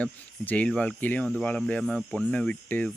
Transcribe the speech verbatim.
jail வாழ்க்கையிலையும் வந்து வாழ முடியாமல் பொண்ணை விட்டு